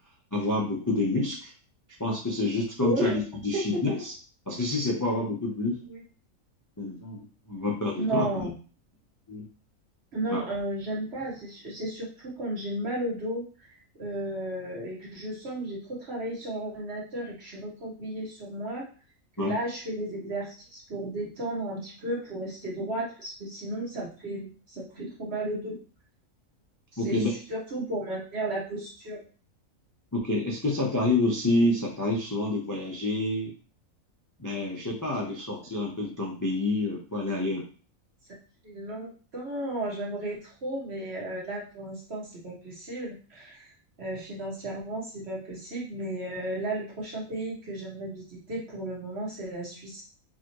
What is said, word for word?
avoir beaucoup de muscles. Je pense que c'est juste comme tu as dit du fitness. Parce que si c'est pour avoir beaucoup de muscles, on va perdre de toi. Non, non ah. euh, j'aime pas. C'est surtout quand j'ai mal au dos euh, et que je sens que j'ai trop travaillé sur l'ordinateur et que je suis recroquevillée sur moi. Ouais. Là, je fais des exercices pour détendre un petit peu, pour rester droite, parce que sinon, ça me fait, ça me fait trop mal au dos. Okay. C'est surtout pour maintenir la posture. Ok. Est-ce que ça t'arrive aussi, ça t'arrive souvent de voyager, ben, je sais pas, de sortir un peu de ton pays pour aller ailleurs? Ça fait longtemps, j'aimerais trop, mais euh, là, pour l'instant, c'est pas possible. Euh, financièrement, c'est pas possible, mais euh, là, le prochain pays que j'aimerais visiter pour le moment, c'est la Suisse.